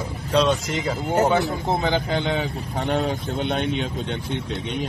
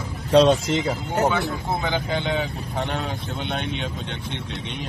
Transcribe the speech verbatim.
चलो ठीक है। वो मेरा ख्याल है थाना सिविल लाइन या एजेंसी ले गई है।